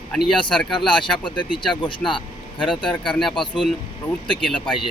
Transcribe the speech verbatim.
आणि या सरकारला अशा पद्धतीच्या घोषणा खरं तर करण्यापासून प्रवृत्त केलं पाहिजे।